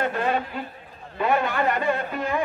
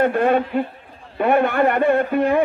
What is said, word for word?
दौड़ दौड़ वहां ज्यादा होती है।